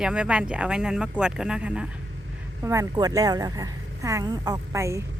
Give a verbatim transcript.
เดี๋ยวแม่บ้านจะเอาไว้นั้นมากวดก็นะคะเนาะแม่บ้านกวดแล้วแล้วค่ะทางออกไป